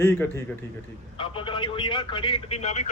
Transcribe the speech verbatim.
ਠੀਕ ਹੈ ਠੀਕ ਹੈ ਠੀਕ ਹੈ ਠੀਕ ਹੈ ਆਪਾਂ ਕਰਾਈ ਹੋਈ ਆ ਖੜੀ ਇੱਟ ਦੀ ਨਾ ਵੀ